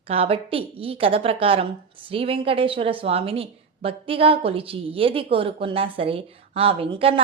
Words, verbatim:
కాబట్టి ఈ కథ ప్రకారం శ్రీ వెంకటేశ్వర స్వామిని భక్తిగా కొలిచి ఏది కోరుకున్నా సరే ఆ వెంకన్న